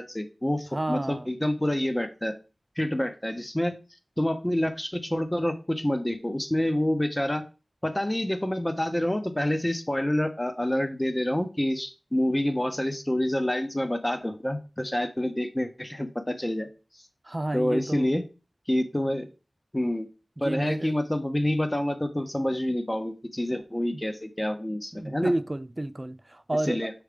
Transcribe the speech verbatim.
से वो फ- मतलब हाँ एकदम पूरा ये बैठता है, फिट बैठता है, जिसमें तुम अपनी लक्ष्य को छोड़कर और कुछ मत देखो उसमें। वो बेचारा, पता नहीं, देखो मैं बता दे रहा हूँ तो पहले से स्पॉइलर अलर्ट दे दे रहा हूँ कि मूवी की बहुत सारी स्टोरीज और लाइंस मैं बता दूंगा, तो शायद तुम्हें देखने के टाइम पता चल जाए। हाँ तो ये तो इसीलिए कि तुम्हें, हम्म ये पर है कि मैं मतलब अभी नहीं बताऊंगा तो तुम समझ भी नहीं पाओगे कि चीजें हुई कैसे, क्या हुई इसमें, है ना। बिल्कुल बिल्कुल। और इसीलिए।